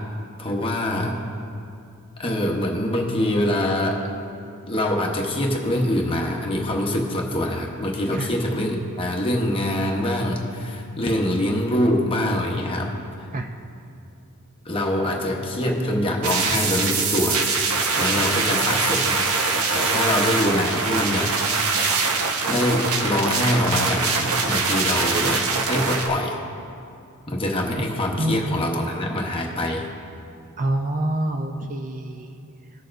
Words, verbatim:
เพราะว่าเออเหมือนบางทีเวลาเราอาจจะเครียดจากเรื่องอื่นมาอันนี้ความรู้สึกส่วนตัวนะครับบางทีเราเครียดจากเรื่องงานเรื่องงานบ้างเรื่องเลี้ยงลูกบ้างอะไรอย่างเงี้ยครับเราอาจจะเครียดจนอยากร้องไห้โดยไม่รู้ตัวแล้วเราก็จะสะสมเพราะเราได้ดูหนังที่มันเนี่ยได้ร้องไห้ออกมาจากบางทีเราให้ปลดปล่อยมันจะทำให้ความเครียดของเราตรงนั้นนะมันหายไปอ๋อโอเค